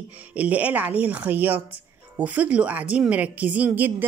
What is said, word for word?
اللي قال عليه الخياط، وفضلوا قاعدين مركزين جدا